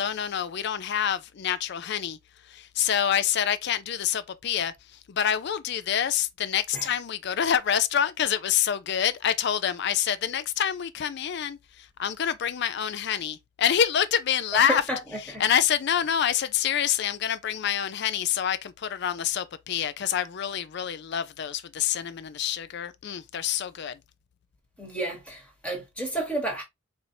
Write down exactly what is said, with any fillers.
Oh, no, no, we don't have natural honey. So I said, I can't do the sopapilla, but I will do this the next time we go to that restaurant because it was so good. I told him, I said, the next time we come in, I'm going to bring my own honey. And he looked at me and laughed. And I said, no, no. I said, seriously, I'm going to bring my own honey so I can put it on the sopapilla because I really, really love those with the cinnamon and the sugar. Mm, they're so good. Yeah. Uh, just talking about